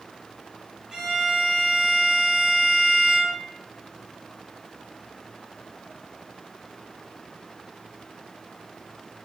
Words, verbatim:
(no speech)